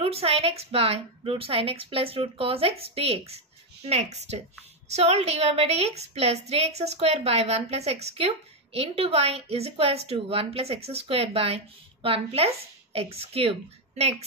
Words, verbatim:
root sin x by root sin x plus root cos x dx. Next, solve dy by dx plus three x square by one plus x cube into y is equals to one plus x square by one plus x cube. Next.